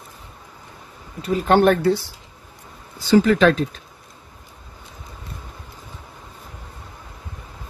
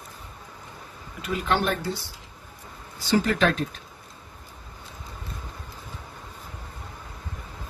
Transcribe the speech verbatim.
it will come like this. Simply tight it.